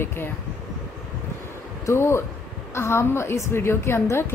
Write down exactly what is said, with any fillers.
देखे हैं। तो हम इस वीडियो के अंदर